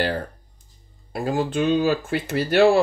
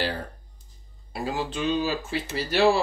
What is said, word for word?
there. I'm gonna do a quick video